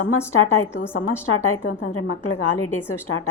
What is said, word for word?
summer start ಆಯಿತು summer start ಆಯಿತು ಅಂತಂದರೆ ಮಕ್ಕಳಿಗೆ ಹಾಲಿಡೇಸು ಸ್ಟಾರ್ಟ್